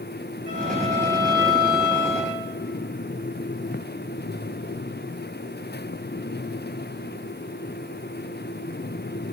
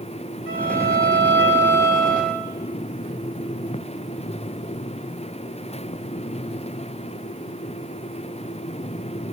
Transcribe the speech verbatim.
(no speech)